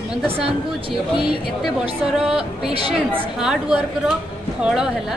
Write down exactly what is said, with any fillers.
मंद साहू जी की एत वर्षर पेशेंस हार्ड वर्क रो फल है